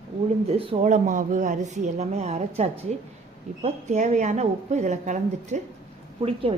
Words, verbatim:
உளுந்து சோள மாவு அரிசி எல்லாமே அரைச்சாச்சு. இப்போ தேவையான உப்பு இதில் கலந்துட்டு புளிக்க